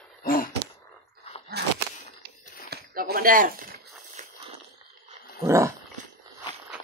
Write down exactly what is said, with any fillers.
Kau komandan. Udah.